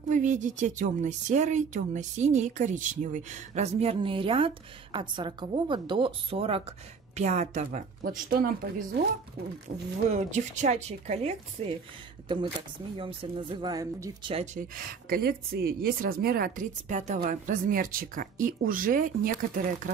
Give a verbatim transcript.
Вы видите темно-серый, темно-синий и коричневый. Размерный ряд от сорокового до сорок пятого. Вот что нам повезло в девчачьей коллекции, это мы так смеемся, называем девчачьей коллекции, есть размеры от тридцать пятого размерчика. И уже некоторые красоты